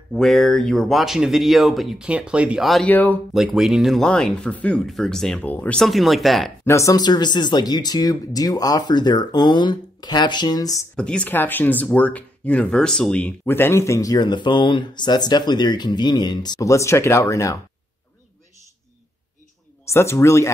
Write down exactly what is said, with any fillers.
where you are watching a video but you can't play the audio, like waiting in line for food, for example, or something like that. Now, some services like YouTube do offer their own captions, but these captions work universally with anything here on the phone, so that's definitely very convenient. But let's check it out right now. So that's really